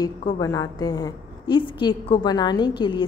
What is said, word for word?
Cake को बनाते हैं। इस केक को बनाने के लिए